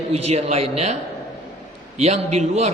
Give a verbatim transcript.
ujian lainnya yang di luar